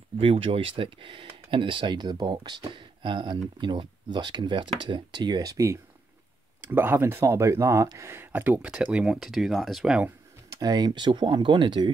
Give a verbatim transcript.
real joystick into the side of the box, uh, and you know, thus convert it to, to U S B. But having thought about that, I don't particularly want to do that as well. Um, so what I'm going to do